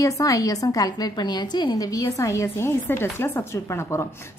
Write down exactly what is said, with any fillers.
V S um I S um calculate பண்ணியாச்சு. இந்த V S um I S ஐயும் Z testல substitute பண்ண போறோம்.